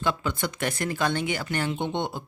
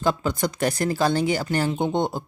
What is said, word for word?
का प्रतिशत कैसे निकालेंगे अपने अंकों को